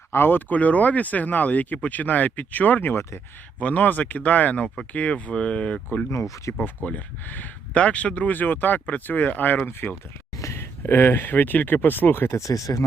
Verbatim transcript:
А от кольорові сигнали, які починає підчорнювати, воно закидає навпаки в, ну, в, типу, в колір. Так що, друзі, отак працює Iron Filter. Е, ви тільки послухайте цей сигнал.